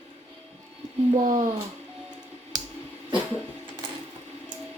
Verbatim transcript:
Wow.